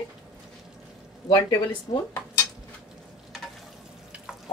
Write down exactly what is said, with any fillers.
one table spoon